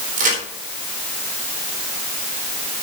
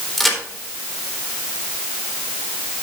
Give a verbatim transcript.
(no speech)